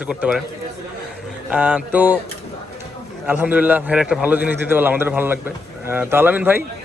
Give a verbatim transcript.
করতে পারেন। তো আলহামদুলিল্লাহ ভাইয়ের একটা ভালো জিনিস দিতে পারলে আমাদের ভালো লাগবে। তো আলামিন ভাই